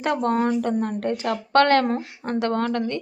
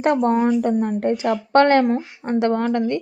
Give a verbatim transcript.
ఎంత బాగుంటుందంటే చెప్పలేము, అంత బాగుంటుంది.